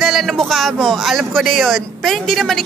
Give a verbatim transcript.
na lang ng mukha mo. Alam ko na yun. Pero hindi naman